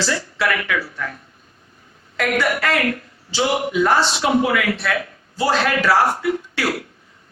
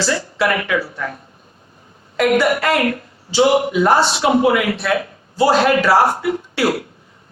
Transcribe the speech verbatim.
से कनेक्टेड होता है। एट द एंड जो लास्ट कंपोनेंट है वो है ड्राफ्ट ट्यूब।